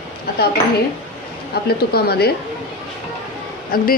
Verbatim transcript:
आता आपण हे आपल्या तुपामध्ये अगदी